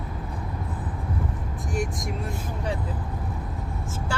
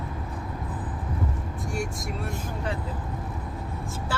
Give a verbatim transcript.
뒤에 짐은 한가득. 식당